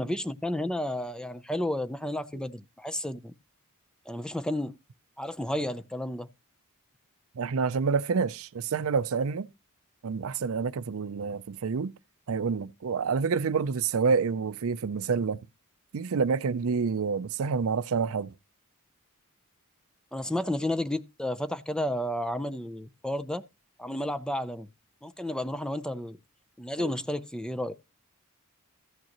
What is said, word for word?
مفيش مكان هنا يعني حلو ان احنا نلعب فيه بدل. بحس ان يعني مفيش مكان عارف مهيأ للكلام ده. احنا عشان ما لفيناش، بس احنا لو سألنا عن احسن الاماكن في ال- في الفيوم هيقول لك. وعلى فكرة في برضه في السواقي وفي في المسلة، في في الاماكن دي، بس احنا ما نعرفش عنها حاجة. انا سمعت ان في نادي جديد فتح كده، عامل الحوار ده، عامل ملعب بقى عالمي. ممكن نبقى نروح انا وانت ال- النادي ونشترك فيه، ايه رأيك؟